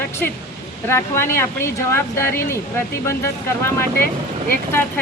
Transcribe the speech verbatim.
સુરક્ષિત રાખવાની આપણી જવાબદારીની પ્રતિબંધિત કરવા માટે એકતા